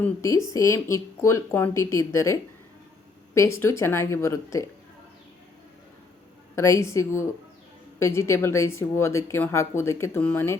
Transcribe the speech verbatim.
ಶುಂಠಿ same equal quantity ಇದ್ದರೆ paste ಚೆನ್ನಾಗಿ ಬರುತ್ತೆ. ರೈಸಿಗೂ ವೆಜಿಟೇಬಲ್ ರೈಸಿಗೂ ಅದಕ್ಕೆ ಹಾಕುವುದಕ್ಕೆ ತುಂಬಾ